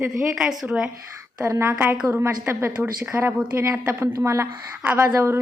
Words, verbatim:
तर हे काय सुरू आहे तर ना काय करू, माझी तब्येत थोडीशी खराब होती आणि आता पण तुम्हाला आवाजावरून